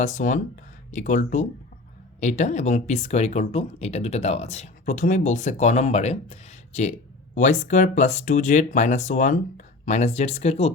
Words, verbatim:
Plus one equal to এটা এবং P square equal to এটা দুটো দেওয়া আছে। প্রথমেই বলছে ক নম্বরে যে Y square plus to Z minus one minus Z স্কোয়ারকে